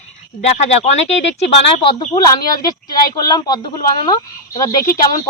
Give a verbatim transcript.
দেখা যাক, অনেকেই দেখছি বানায় পদ্ম ফুল, আমিও আজকে ট্রাই করলাম পদ্ম ফুল বানানো। এবার দেখি কেমন